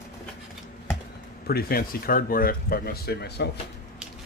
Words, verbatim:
Pretty fancy cardboard, if I must say myself.